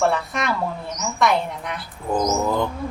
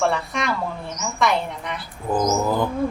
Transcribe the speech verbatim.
ปลาข้างมองนี่ทั้งไตน่ะนะโอ้